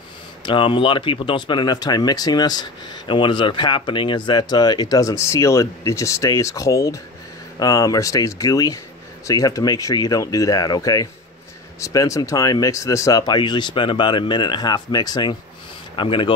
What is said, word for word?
Um, a lot of people don't spend enough time mixing this, and what ends up happening is that uh, it doesn't seal, it, it just stays cold um, or stays gooey, so you have to make sure you don't do that, okay? Spend some time, mix this up. I usually spend about a minute and a half mixing. I'm going to go